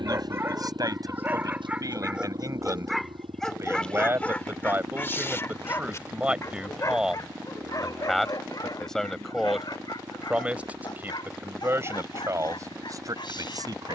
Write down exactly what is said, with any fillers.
enough of the state of public feeling in England to be aware that the divulging of the truth might do harm, and had, of his own accord, promised to keep the conversion of Charles strictly secret.